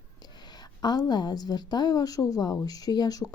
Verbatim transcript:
Але звертаю вашу увагу, що я шукаю